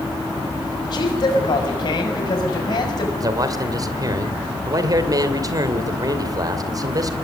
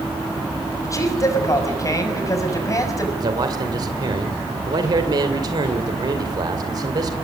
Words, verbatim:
Chief difficulty came because of Japan's... As I watched them disappearing, the white-haired man returned with a brandy flask and some biscuits.